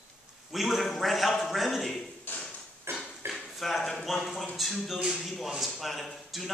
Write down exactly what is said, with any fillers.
We would have re helped remedy the fact that one point two billion people on this planet do not